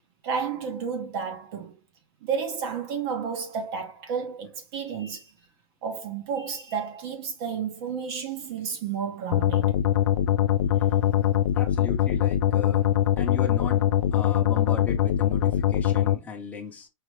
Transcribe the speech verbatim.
trying to do that too. There is something about the tactile experience of books that keeps the information feels more grounded. Absolutely, like, uh, and you are not uh, bombarded with a notification and links